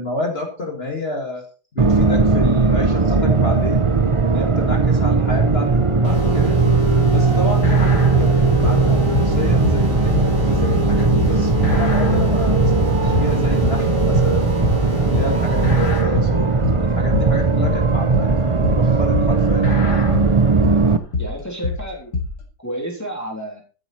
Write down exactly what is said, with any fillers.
المواد اكتر ما هي بتفيدك في العيشه بتاعتك بعدين، ان هي بتنعكس على الحياه بتاعتك بعد كده. بس طبعا في حاجات معلومه اساسيه زي الفيزياء والحاجات دي، بس في مواد انا ما استفدتش فيها زي النحو مثلا، اللي هي الحاجات اللي الحاجات دي حاجات كلها كانت معلومات وفرت حرفيا. يعني انت شايفها كويسه على